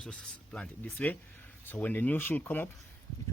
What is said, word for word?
just plant it this way, so when the new shoot come up,